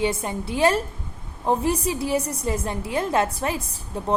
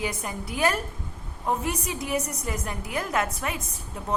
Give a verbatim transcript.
D S and D L. Obviously D S is less than D L, that's why it's the body